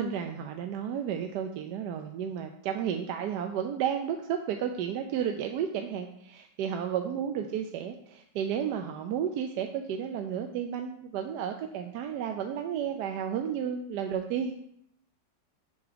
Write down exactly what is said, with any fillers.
rằng họ đã nói về cái câu chuyện đó rồi, nhưng mà trong hiện tại thì họ vẫn đang bức xúc về câu chuyện đó chưa được giải quyết chẳng hạn, thì họ vẫn muốn được chia sẻ. Thì nếu mà họ muốn chia sẻ câu chuyện đó lần nữa thì mình vẫn ở cái trạng thái là vẫn lắng nghe và hào hứng như lần đầu tiên.